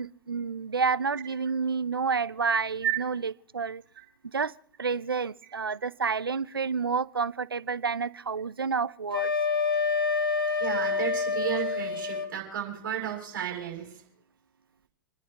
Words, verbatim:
Mm, they are not giving me no advice, no lecture, just presence. Uh, the silent feel more comfortable than a thousand of words. Yeah, that's real friendship, the comfort of silence.